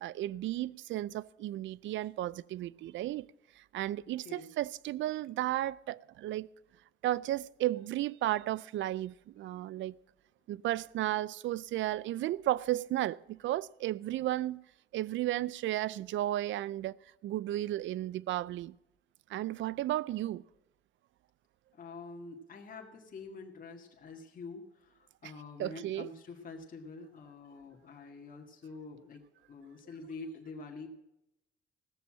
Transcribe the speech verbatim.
uh, a deep sense of unity and positivity, right? And it's a ji, festival that uh, like touches every part of life, uh, like personal, social, even professional, because everyone everyone shares joy and goodwill in Deepavali. And what about you? um, I have the same interest as you uh, when it Okay. comes to festival. Uh, I also like uh, celebrate Diwali